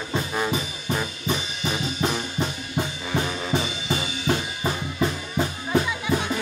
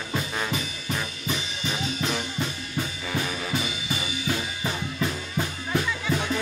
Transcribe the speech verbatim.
(no speech)